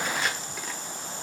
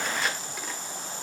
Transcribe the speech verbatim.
(no speech)